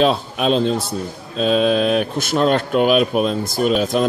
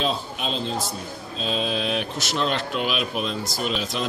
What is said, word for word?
Ja, Erlend Johnsen. Eh, hvordan har det vært å være på den store trener